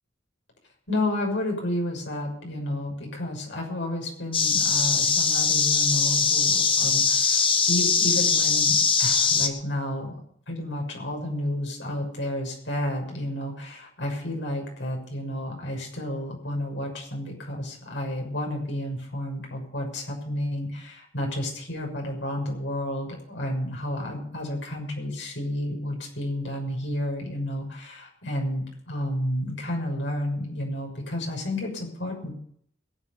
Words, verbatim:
No, I would agree with that, you know, because I've always been uh, somebody, you know, who um, e- even when, like now, pretty much all the news out there is bad, you know, I feel like that, you know, I still want to watch them because I want to be informed of what's happening, not just here, but around the world, and how o- other countries see what's being done here, you know, and um, kind of learn, you know, because I think it's important